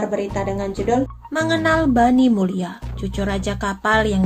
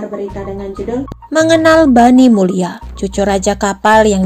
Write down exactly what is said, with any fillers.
berita dengan judul Mengenal Bani Mulia, cucu raja kapal yang